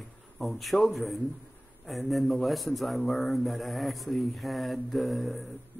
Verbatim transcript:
own children. And then the lessons I learned that I actually had uh,